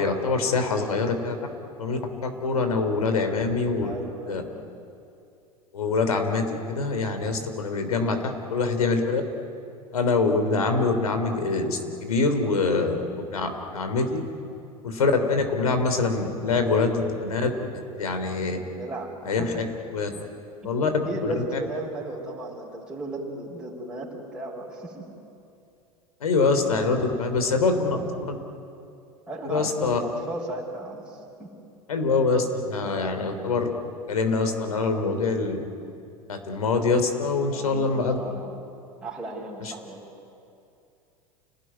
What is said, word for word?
يعتبر ساحة صغيرة كده تحت كنا بنلعب فيها كورة أنا وولاد عمامي وولاد وولاد عماتي وكده، يعني يا اسطى كنا بنتجمّع تحت كل واحد يعمل فرقة، أنا وابن عمي وابن عمي ك الكبير و وابن ع ابن عمتي، والفرقة التانية كنا بنلعب مثلًا لعب ولاد ضد بنات، وكانت يعني يا جدع! أيام حلوة أوي يا اسطى، والله يا ابني أكيد كنا لازم تبقى بنلعب. أيام حلوة طبعًا، ما أنت بتقول ولاد ضد بنات وبتاع ف أيوه يا اسطى يعني ولاد ضد بنات، بس برضه كنا أطفال. حلو أيوه يا يا عم كنتم اسطى، أطفال ساعتها يا عم. حلو أوي يا اسطى، إحنا يعني يعتبر اتكلمنا يا اسطى عن أغلب المواضيع ال بتاعة الماضي يا اسطى، وإن شاء الله أمّا أقابلك آه، أحلى أيام ماشي. بصراحة.